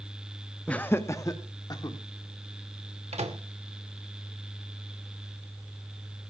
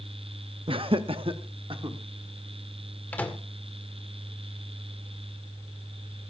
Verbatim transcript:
(no speech)